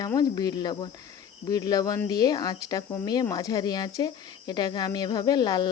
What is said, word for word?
চামচ বিট লবণ বিট লবণ দিয়ে আঁচটা কমিয়ে মাঝারি আঁচে এটাকে আমি এভাবে লাল